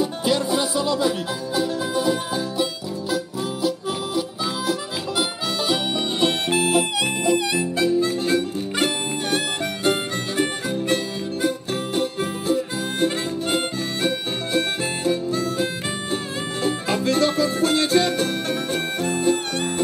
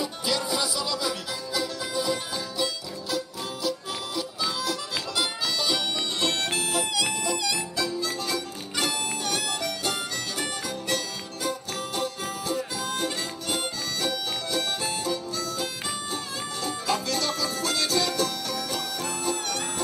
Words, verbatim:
Quero ver solo, baby. A wy dokąd płyniecie?